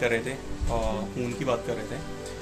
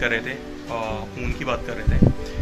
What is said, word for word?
कर रहे थे, ऊन की बात कर रहे थे।